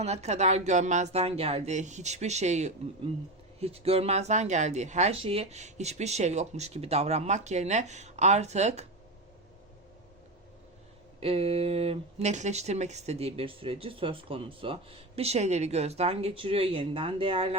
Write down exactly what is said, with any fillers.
ana kadar görmezden geldi. Hiçbir şey hiç görmezden geldiği her şeyi hiçbir şey yokmuş gibi davranmak yerine artık e, netleştirmek istediği bir süreci söz konusu. Bir şeyleri gözden geçiriyor, yeniden değerlendiriyor.